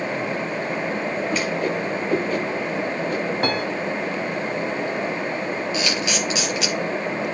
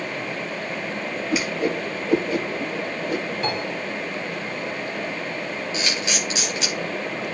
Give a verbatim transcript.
(no speech)